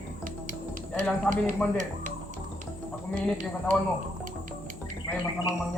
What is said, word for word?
Kaya lang sabi ni Commander, pag umiinit yung katawan mo, may masamang mangyari.